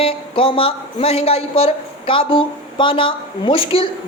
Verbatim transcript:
comma महंगाई पर काबू पाना मुश्किल